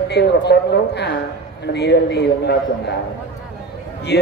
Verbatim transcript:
kêu là con lốt à anh đi lên đi lần đó chồng đạo